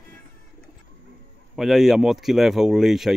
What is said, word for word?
Olha aí a moto que leva o leite aí.